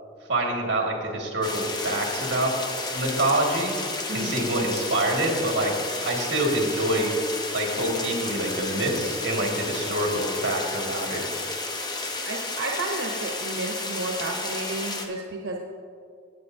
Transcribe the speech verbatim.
finding about like the historical facts about mythology and seeing what inspired it, but like I still enjoy like deeply like the myths and like the historical facts about it. I, I find the myths more fascinating just because